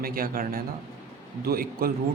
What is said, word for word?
हमें क्या करना है ना, दो इक्वल रूट